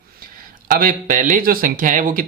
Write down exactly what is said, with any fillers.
अब ये पहले जो संख्या है वो कितनी